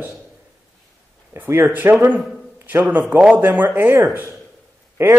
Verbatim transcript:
If we are children, children of God, then we're heirs. Heirs